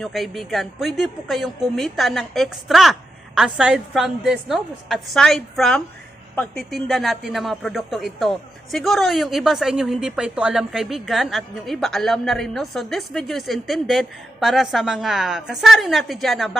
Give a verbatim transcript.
Kaibigan, pwede po kayong kumita ng extra aside from this, no? Aside from pagtitinda natin ng mga produkto ito. Siguro yung iba sa inyo hindi pa ito alam, kaibigan, at yung iba alam na rin, no? So this video is intended para sa mga kasari natin dyan na